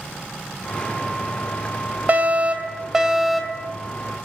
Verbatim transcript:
(no speech)